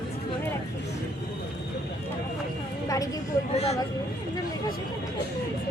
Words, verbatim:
বাড়ি গিয়ে বলবো বাবাকে।